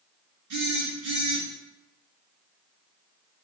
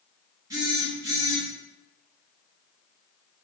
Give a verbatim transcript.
(no speech)